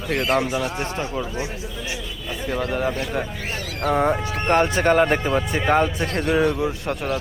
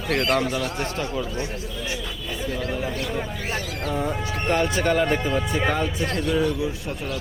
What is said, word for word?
থেকে দাম জানার চেষ্টা করব। আজকে বাজারে আপনি একটা একটু কালচে কালার দেখতে পাচ্ছি, কালচে খেজুরের গুড় সচরাচর